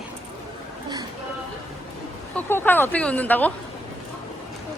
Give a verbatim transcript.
코코카는 어떻게 웃는다고?